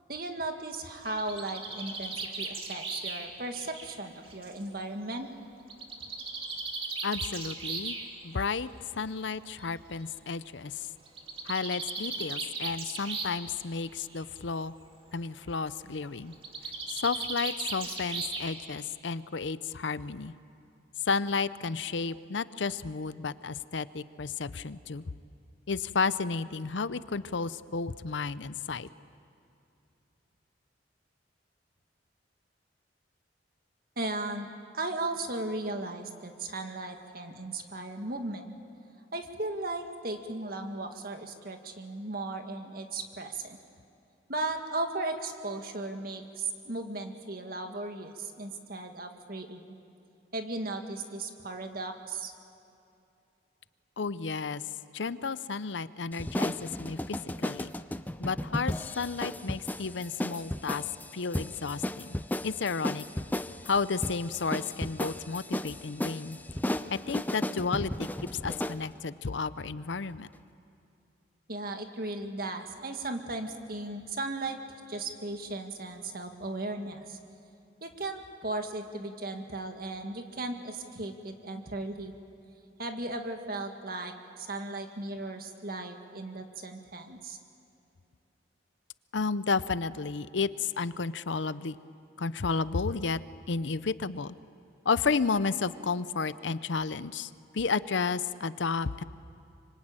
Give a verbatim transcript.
Do you notice how light intensity affects your perception of your environment? Absolutely. Bright sunlight sharpens edges, highlights details, and sometimes makes the flaw, I mean flaws glaring. Soft light softens edges and creates harmony. Sunlight can shape not just mood but aesthetic perception too. It's fascinating how it controls both mind and sight. And I also realized that sunlight can inspire movement. I feel like taking long walks or stretching more in its presence. But overexposure makes movement feel laborious instead of freeing. Have you noticed this paradox? Oh, yes, gentle sunlight energizes me physically, but harsh sunlight makes even small tasks feel exhausting. It's ironic how the same source can both motivate and drain. I think that duality keeps us connected to our environment. Yeah, it really does. I sometimes think sunlight teaches patience and self awareness. You can't force it to be gentle and you can't escape it entirely. Have you ever felt like sunlight mirrors life in that sentence? Um, definitely, it's uncontrollably controllable yet inevitable, offering moments of comfort and challenge. We adjust, adapt,